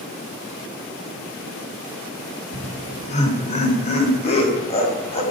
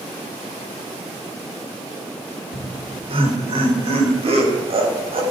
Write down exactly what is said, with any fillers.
(no speech)